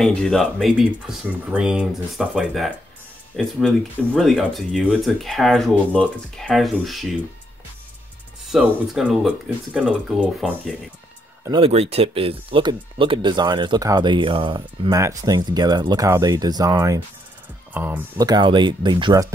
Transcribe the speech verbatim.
change it up, maybe put some greens and stuff like that. It's really, really up to you. It's a casual look, it's a casual shoe. So it's gonna look, it's gonna look a little funky. Another great tip is look at look at designers. Look how they uh, match things together. Look how they design. Um, look how they they dress